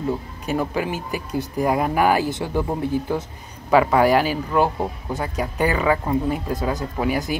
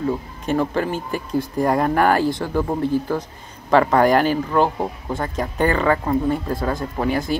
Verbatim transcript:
que no permite que usted haga nada, y esos dos bombillitos parpadean en rojo, cosa que aterra cuando una impresora se pone así.